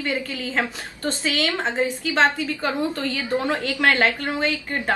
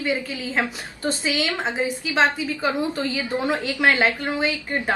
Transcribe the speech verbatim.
Where के लिए है। तो सेम अगर इसकी बात भी करूं तो ये दोनों, एक मैंने लाइट कलर में, एक